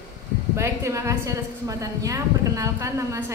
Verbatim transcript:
Baik, terima kasih atas kesempatannya. Perkenalkan, nama saya